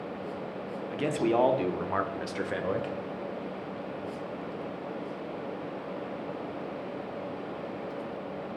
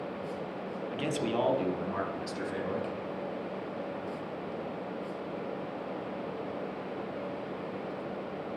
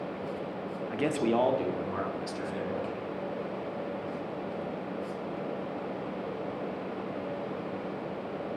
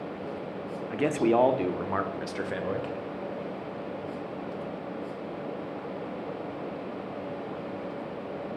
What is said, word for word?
I guess we all do, remarked Mister Fenwick.